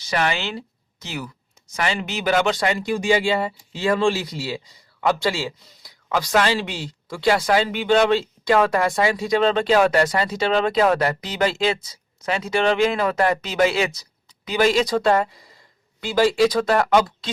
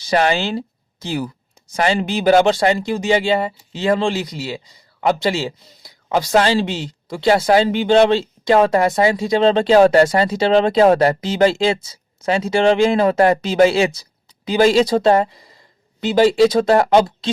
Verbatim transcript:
Sign Q, sine B बराबर sign Q दिया गया है, ये हम लोग लिख लिए। अब चलिए, अब साइन बी, तो क्या साइन बी बराबर क्या होता है, साइन थीटा बराबर क्या होता है, साइन थीटा बराबर क्या होता है, P by H, sine theta बराबर यही ना होता है, P by H, P by H होता है, पी बाई एच होता है। अब